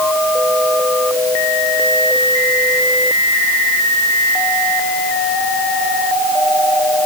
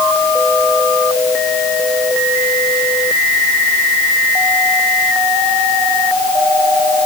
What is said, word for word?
(no speech)